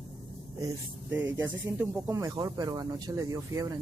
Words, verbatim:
Este, ya se siente un poco mejor, pero anoche le dio fiebre.